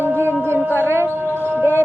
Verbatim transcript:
Jin-jin करे, dia